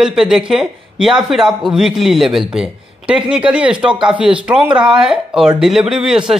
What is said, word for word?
Level पे देखें या फिर आप वीकली लेवल पे। टेक्निकली स्टॉक काफ़ी स्ट्रॉन्ग रहा है और डिलीवरी भी